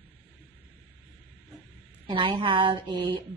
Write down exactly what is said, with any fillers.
And I have a